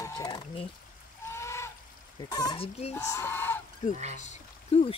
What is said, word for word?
Tabney. Here comes a geese. Goose. Goose.